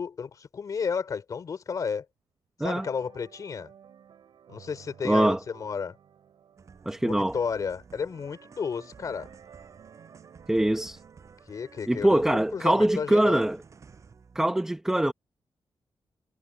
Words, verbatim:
eu não consigo comer ela, cara, de tão doce que ela é. Sabe é. aquela uva pretinha? Não sei se você tem ah. aí onde você mora. Acho que não. Vitória. Ela é muito doce, cara. Que isso. Que, que, e, que pô, cara, caldo de cana. Caldo de cana.